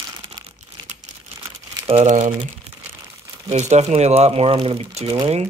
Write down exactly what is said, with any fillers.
But um, there's definitely a lot more I'm going to be doing.